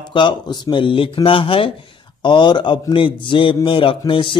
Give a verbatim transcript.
आपका उसमें लिखना है और अपनी जेब में रखने से